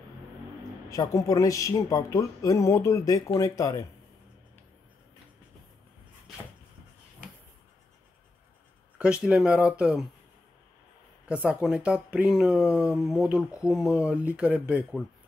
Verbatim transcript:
Și acum pornesc și impactul în modul de conectare. Căștile mi-arată că s-a conectat prin modul cum licăre becul.